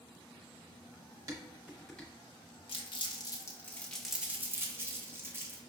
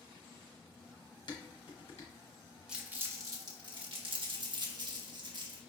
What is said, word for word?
(no speech)